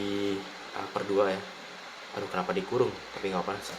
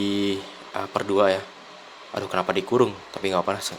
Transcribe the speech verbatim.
uh, per dua ya. Aduh, kenapa dikurung? Tapi nggak apa-apa,